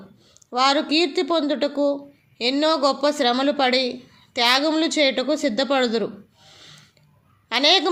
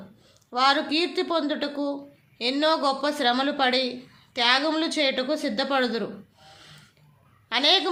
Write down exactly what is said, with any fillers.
వారు కీర్తి పొందుటకు ఎన్నో గొప్ప శ్రమలు పడి త్యాగములు చేయుటకు సిద్ధపడుదురు. అనేక